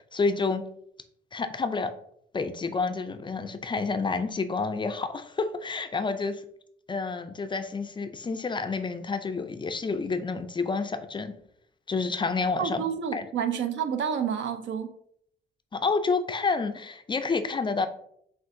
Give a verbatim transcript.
所以就看看不了北极光，就准备想去看一下南极光也好。然后就嗯就在新西新西兰那边，它就有也是有一个那种极光小镇，就是常年晚上。澳洲是完全看不到的吗？澳洲？澳洲看也可以看得到，